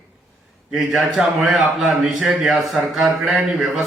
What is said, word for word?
की ज्याच्यामुळे आपला निषेध या सरकारकडे आणि व्यवस्था